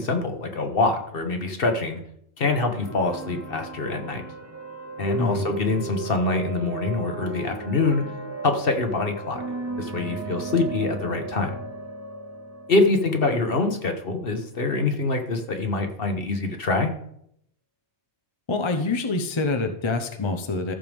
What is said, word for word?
Simple, like a walk or maybe stretching, can help you fall asleep faster at night. And Hmm. also, getting some sunlight in the morning or early afternoon helps set your body clock. This way, you feel sleepy at the right time. If you think about your own schedule, is there anything like this that you might find easy to try? Well, I usually sit at a desk most of the day